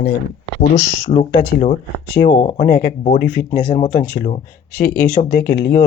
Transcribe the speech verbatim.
মানে পুরুষ লোকটা ছিল সেও অনেক এক বডি ফিটনেসের মতন ছিল। সে এইসব দেখে লিও